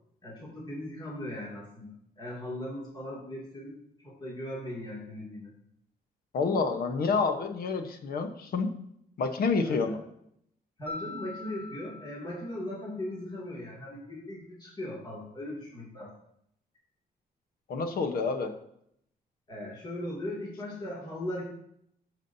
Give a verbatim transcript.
Yani çok da temiz yıkanmıyor yani aslında. Eğer halılarınız falan temiz, çok da güvenmeyin yani temizliğine. Allah Allah. Niye abi? Niye öyle düşünüyorsun? Makine mi yıkıyor onu? Tabii canım, makine yıkıyor. E, makine de zaten temiz yıkamıyor yani. Hani girdiği gibi çıkıyor halı. Öyle düşünmek lazım. O nasıl oluyor abi? E, şöyle oluyor. İlk başta halılar